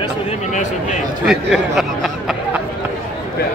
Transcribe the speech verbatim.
Mess with him, you mess with me. That's right.